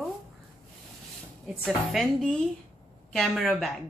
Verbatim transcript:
It's a Fendi camera bag.